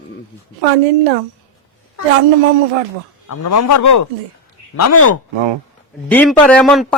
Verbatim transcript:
পানির নাম আমরা মামু পারবো আমরা মামু পারবো মামু মামু ডিম পারে এমন